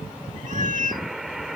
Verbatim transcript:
(no speech)